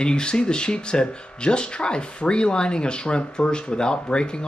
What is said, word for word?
And you see the sheep said, just try free lining a shrimp first without breaking